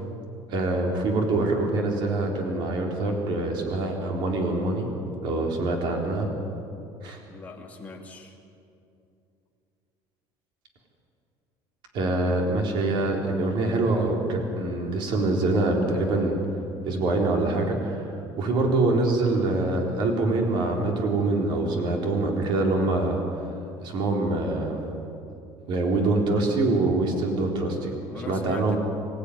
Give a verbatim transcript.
آه، وفي برضو الريكورد هي نزلها كان مع يون ثورد، آه، اسمها ماني اون ماني، لو سمعت عنها. لا ما سمعتش. آه، ماشي، هي يعني أغنية حلوة، كانت لسه منزلينها تقريبا أسبوعين ولا حاجة. وفي برضو نزل آه، ألبومين مع مترو بومن، أو سمعتهم قبل كده، اللي هم اسمهم وي دونت تراست يو و وي ستيل دونت تراست يو، خلاص سمعت سمعت عنهم؟